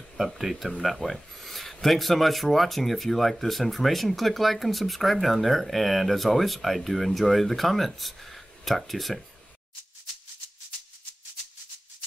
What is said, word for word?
update them that way. Thanks so much for watching. If you like this information, click like and subscribe down there. And as always, I do enjoy the comments. Talk to you soon.